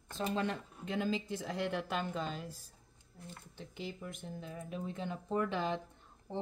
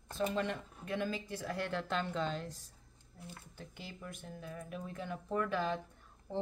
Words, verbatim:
So I'm gonna gonna make this ahead of time, guys. I put the capers in there, and then we're gonna pour that